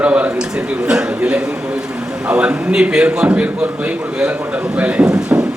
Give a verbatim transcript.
వాళ్ళకి ఇన్సెంటివ్ ఇవ్వలేదు అవన్నీ పేర్కొని పేర్కొని పోయి ఇప్పుడు వేల కోట్ల రూపాయలు